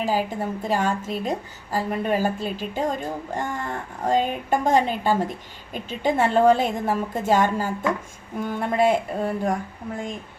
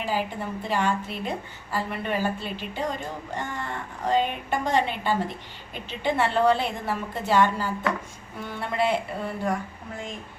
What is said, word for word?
ആയിട്ട് നമുക്ക് രാത്രിയിൽ ആൽമണ്ട് വെള്ളത്തിലിട്ടിട്ട് ഒരു എട്ടമ്പത് തന്നെ ഇട്ടാൽ മതി. ഇട്ടിട്ട് നല്ലപോലെ ഇത് നമുക്ക് ജാറിനകത്ത് നമ്മുടെ എന്തുവാ നമ്മൾ ഈ